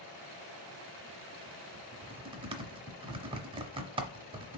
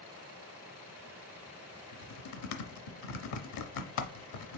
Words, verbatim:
(no speech)